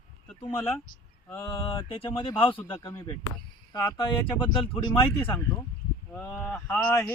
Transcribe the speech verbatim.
तर तुम्हाला त्याच्यामध्ये भावसुद्धा कमी भेटतात. तर आता याच्याबद्दल थोडी माहिती सांगतो. हा हे